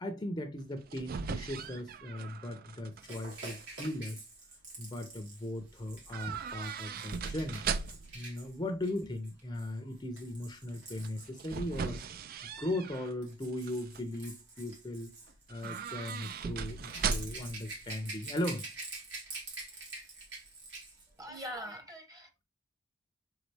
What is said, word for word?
I think that is the pain pushes us, uh, but the choices heal us. But uh, both uh, are part of the journey. Mm, what do you think? Uh, it is emotional pain necessary or growth, or do you believe people uh, can grow through understanding alone? Yeah,